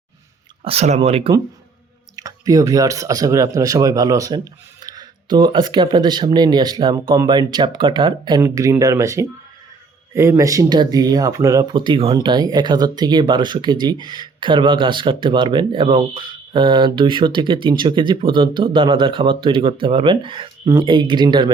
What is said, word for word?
আসসালামু আলাইকুম প্রিয় ভিউয়ার্স, আশা করি আপনারা সবাই ভালো আছেন। তো আজকে আপনাদের সামনে নিয়ে আসলাম কম্বাইন্ড চাপ কাটার অ্যান্ড গ্রিন্ডার মেশিন। এই মেশিনটা দিয়ে আপনারা প্রতি ঘন্টায় এক হাজার থেকে বারোশো কেজি খড় বা ঘাস কাটতে পারবেন এবং দুইশো থেকে তিনশো কেজি পর্যন্ত দানাদার খাবার তৈরি করতে পারবেন এই গ্রিন্ডার